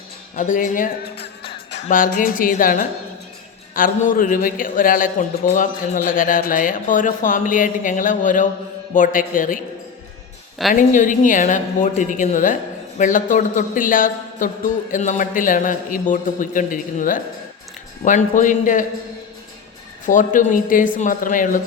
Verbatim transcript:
അത് കഴിഞ്ഞ് ബാർഗെയിൻ ചെയ്താണ് അറുന്നൂറ് രൂപയ്ക്ക് ഒരാളെ കൊണ്ടുപോകാം എന്നുള്ള കരാറിലായ. അപ്പോൾ ഓരോ ഫാമിലിയായിട്ട് ഞങ്ങൾ ഓരോ ബോട്ടിൽ കയറി. അണിഞ്ഞൊരുങ്ങിയാണ് ബോട്ടിരിക്കുന്നത്. വെള്ളത്തോട് തൊട്ടില്ല തൊട്ടു എന്ന മട്ടിലാണ് ഈ ബോട്ട് പോയിക്കൊണ്ടിരിക്കുന്നത്. One point four two metres മാത്രമേ ഉള്ളൂ